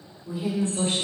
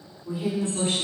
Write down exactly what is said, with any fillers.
We hid in the bushes.